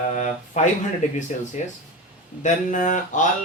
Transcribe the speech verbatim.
uh, five hundred degrees Celsius. Then uh, all